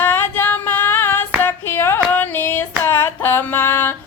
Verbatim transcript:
જમા સખીઓની સાથમાં